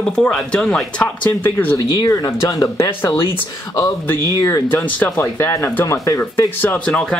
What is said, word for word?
before. I've done like top ten figures of the year, and I've done the best elites of the year and done stuff like that, and I've done my favorite fix-ups and all kinds